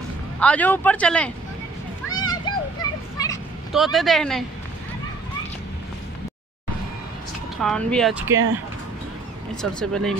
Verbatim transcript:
आ जाओ ऊपर चलें तोते देखने। पठान भी आ चुके हैं। सबसे पहले